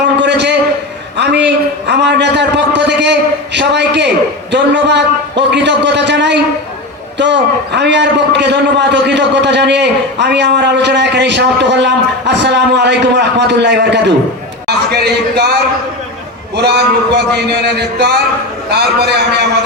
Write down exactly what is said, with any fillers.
করেছে। আমি আমার নেতার পক্ষ থেকে সবাইকে ধন্যবাদ ও কৃতজ্ঞতা জানাই। তো আমি আর পক্ষে ধন্যবাদ ও কৃতজ্ঞতা জানিয়ে আমি আমার আলোচনা এখানে সমাপ্ত করলাম। আসসালামু আলাইকুম রহমতুল্লাহি ওয়া বারাকাতুহু। আজকের ইফতার পুরা নুরগঞ্জ ইউনিয়নের ইফতার, তারপরে আমি আমাদের